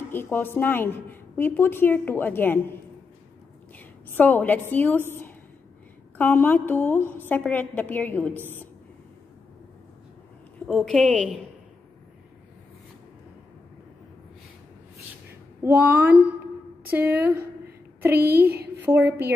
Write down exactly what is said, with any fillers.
equals nine. We put here two again. So let's use comma to separate the periods. Okay. One, two, three, four periods.